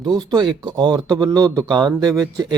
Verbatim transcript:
ਦੋਸਤੋ ਇੱਕ ਔਰਤ ਵੱਲੋਂ ਦੁਕਾਨ ਦੇ ਵਿੱਚ